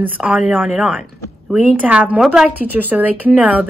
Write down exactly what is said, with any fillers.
on and on and on. We need to have more black teachers so they can know that